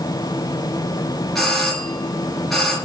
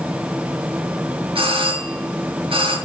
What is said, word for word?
(no speech)